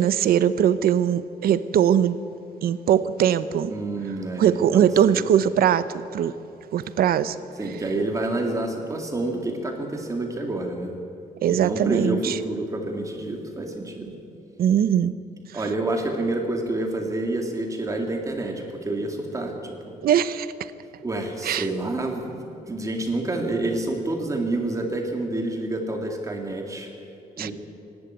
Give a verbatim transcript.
financeiro para eu ter um retorno em pouco tempo, hum, é. um retorno de curto prazo, pro curto prazo. Sim, que aí ele vai analisar a situação do que está acontecendo aqui agora, né? Exatamente. Não prever o futuro propriamente dito, faz sentido. Uhum. Olha, eu acho que a primeira coisa que eu ia fazer ia ser tirar ele da internet, porque eu ia surtar, tipo, ué, sei lá, gente nunca, eles são todos amigos, até que um deles liga a tal da Skynet.